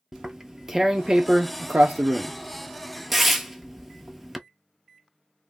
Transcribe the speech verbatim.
Tearing paper across the room.